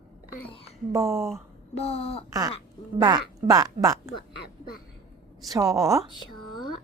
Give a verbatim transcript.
บอบออะบะบะบะชอชอ